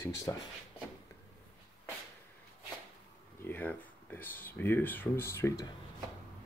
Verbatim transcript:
stuff. You have this views from the street.